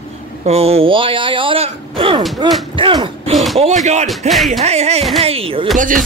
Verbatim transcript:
Oh, why I oughta... Oh my god! Hey, hey, hey, hey! Let's just